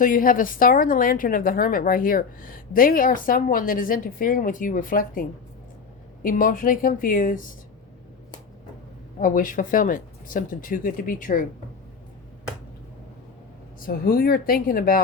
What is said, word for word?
So you have a star in the lantern of the Hermit right here. They are someone that is interfering with you reflecting. Emotionally confused. A wish fulfillment. Something too good to be true. So who you're thinking about